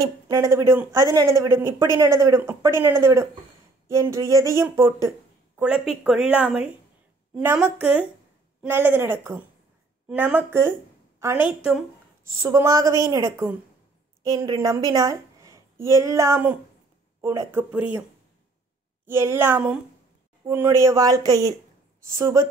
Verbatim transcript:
நடந்துவிடும், அது நடந்துவிடும், இப்படி நடந்துவிடும், அப்படி நடந்துவிடும் என்று எதையும் போட்டு குழப்பிக் கொள்ளாமல் நமக்கு நல்லது நடக்கும், நமக்கு அனைத்தும் சுபமாகவே நடக்கும் என்று நம்பினால் எல்லாமும் உனக்கு புரியும். எல்லாமும் உன்னுடைய வாழ்க்கையில் சுப